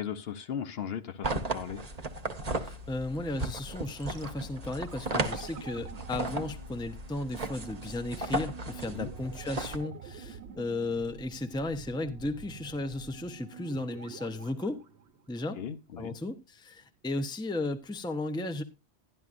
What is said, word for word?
Les réseaux sociaux ont changé ta façon de parler? Heu, moi, les réseaux sociaux ont changé ma façon de parler parce que je sais qu'avant, je prenais le temps des fois de bien écrire, de faire de la ponctuation, heu et cetera et c'est vrai que depuis que je suis sur les réseaux sociaux, je suis plus dans les messages vocaux, déjà, OK, avant ouais. tout et aussi, heu, plus en langage